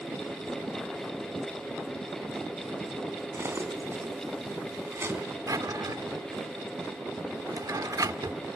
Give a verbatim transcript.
(no speech)